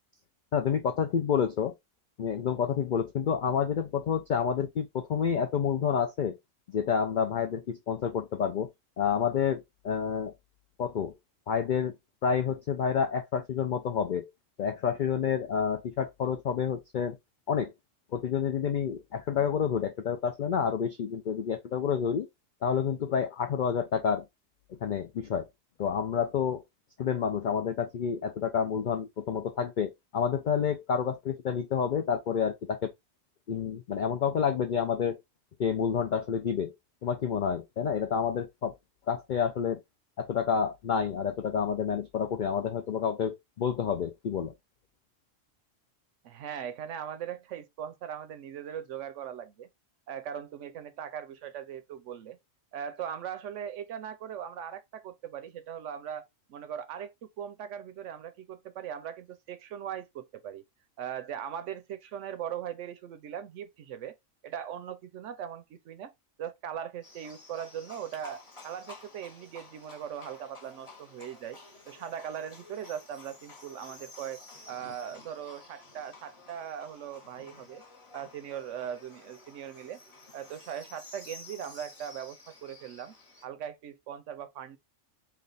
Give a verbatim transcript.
হ্যাঁ, তুমি কথা ঠিক বলেছো। তুমি একদম কথা ঠিক বলেছো, কিন্তু আমার যেটা কথা হচ্ছে, আমাদের কি প্রথমেই এত মূলধন আছে যেটা আমরা ভাইদেরকে স্পন্সর করতে পারবো? আহ, আমাদের আহ, কত ভাইদের, প্রায় হচ্ছে ভাইরা একশো আশি জন মতো হবে। তো একশো আশি জনের টি শার্ট খরচ হবে হচ্ছে অনেক। প্রতিজনের যদি আমি একশো টাকা করে ধরি, একশো টাকা তো আসলে না, আরো বেশি, কিন্তু যদি একশো টাকা করে ধরি তাহলে কিন্তু প্রায় আঠারো হাজার টাকার এখানে বিষয়। তো আমরা তো স্টুডেন্ট মানুষ, আমাদের কাছে কি এত টাকা মূলধন প্রথমত থাকবে? আমাদের তাহলে কারো কাছ থেকে সেটা নিতে হবে, তারপরে আর কি তাকে ইন- মানে এমন কাউকে লাগবে যে আমাদেরকে মূলধনটা আসলে দিবে। তোমার কি মনে হয়, তাই না? এটা তো আমাদের সব কাছ থেকে আসলে এত টাকা নাই, আর এত টাকা আমাদের ম্যানেজ করা কঠিন, আমাদের হয়তো বা কাউকে বলতে হবে, কি বলো? হ্যাঁ, এখানে আমাদের একটা স্পন্সর আমাদের নিজেদেরও জোগাড় করা লাগবে। আহ, কারণ তুমি এখানে টাকার বিষয়টা যেহেতু বললে, আহ, তো আমরা আসলে এটা না করেও আমরা আরেকটা করতে পারি। সেটা হলো আমরা মনে করো আরেকটু কম টাকার ভিতরে আমরা কি করতে পারি, আমরা কিন্তু সেকশন ওয়াইজ করতে পারি। আহ, যে আমাদের সেকশনের বড় ভাইদেরই শুধু দিলাম গিফট হিসেবে। এটা অন্য কিছু না, তেমন কিছুই না, জাস্ট কালার ফেস্টে ইউজ করার জন্য। ওটা কালার ফেস্টে তো এমনি গেঞ্জি মনে করো হালকা পাতলা নষ্ট হয়েই যায়। তো সাদা কালারের ভিতরে জাস্ট আমরা সিম্পল আমাদের আহ ধরো সাতটা সাতটা হলো ভাই হবে, সিনিয়র সিনিয়র মিলে। আহ, তো সা- সাতটা গেঞ্জির আমরা একটা ব্যবস্থা করে ফেললাম, হালকা একটু স্পন্সর বা ফান্ড